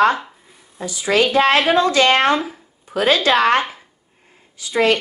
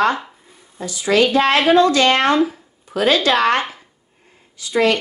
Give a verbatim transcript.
A straight diagonal down, put a dot, straight